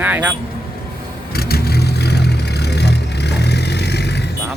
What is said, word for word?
ง่ายครับ